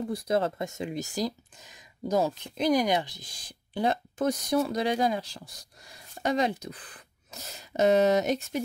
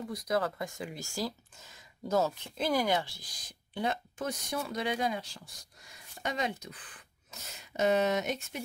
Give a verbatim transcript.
booster après celui-ci. Donc, une énergie. La potion de la dernière chance. Avale tout. Euh, expédition.